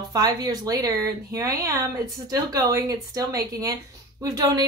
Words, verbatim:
Five years later, here I am. It's still going. It's still making it. We've donated